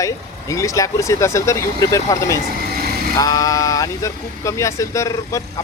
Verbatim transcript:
आहे. इंग्लिश लॅक्युरसी येत असेल तर you prepare for the men's, आणि जर खूप कमी असेल तर पण